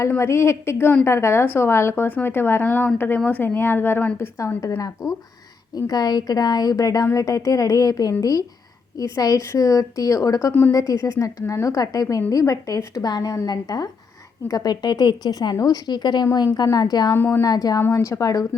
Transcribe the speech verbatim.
వాళ్ళు మరీ హెక్టిక్గా ఉంటారు కదా, సో వాళ్ళ కోసం అయితే వారంలో ఉంటుందేమో శని ఆదివారం అనిపిస్తూ ఉంటుంది నాకు. ఇంకా ఇక్కడ ఈ బ్రెడ్ ఆమ్లెట్ అయితే రెడీ అయిపోయింది. ఈ సైడ్స్ తీ ఉడకక ముందే తీసేసినట్టున్నాను, కట్ అయిపోయింది, బట్ టేస్ట్ బాగానే ఉందంట. ఇంకా పెట్టయితే ఇచ్చేసాను. శ్రీకర్ ఏమో ఇంకా నా జాము నా జాము అని చెప్పి అడుగుతుంది.